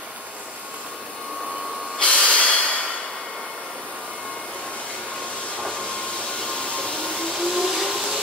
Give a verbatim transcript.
(no speech)